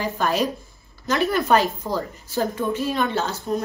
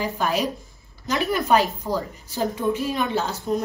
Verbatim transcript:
five, not even five, four. So I'm totally not last moment.